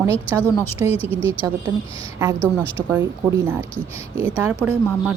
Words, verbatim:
অনেক চাদর নষ্ট হয়ে গেছে, কিন্তু এই চাদরটা আমি একদম নষ্ট করি করি না আর কি। তারপরে মাম্মার